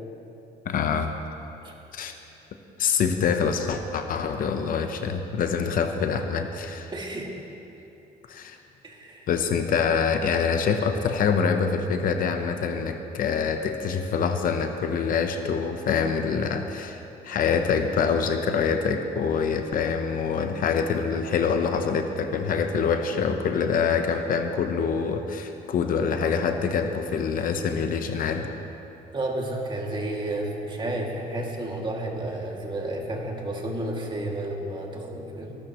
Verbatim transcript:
آه. الصيف ده يخلص حرب والله، عشان لازم نخفف الأعمال. بس انت يعني انا شايف اكتر حاجة مرعبة في الفكرة دي عامة انك آه، تكتشف في لحظة انك كل اللي عشته فاهم ال- حياتك بقى وذكرياتك وفاهم والحاجات الحلوة اللي حصلت لك والحاجات الوحشة وكل ده كان فاهم كله كود ولا حاجة حد كاتبه في السيميوليشن عادي. اه بالظبط، يعني زي مش عارف، يعني حاسس الموضوع هيبقى زي ما فاهم، هتبقى صدمة نفسية بقى لما تخرج، فاهم.